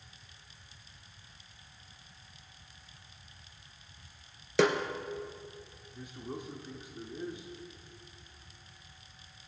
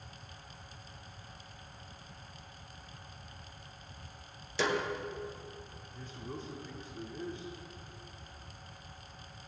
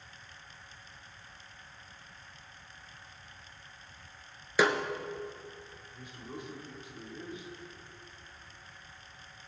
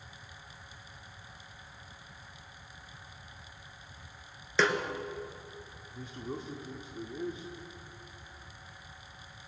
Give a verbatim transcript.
Mister Wilson thinks there is.